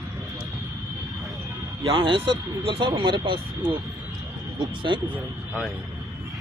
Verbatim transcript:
यहाँ है सर मुगल साहब हमारे पास वो बुक्स हैं कुछ? हाँ